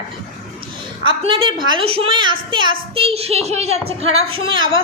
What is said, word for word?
আপনাদের ভালো সময় আস্তে আস্তেই শেষ হয়ে যাচ্ছে, খারাপ সময় আবার